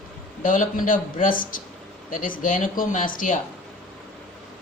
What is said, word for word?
development of breast, that is gynecomastia.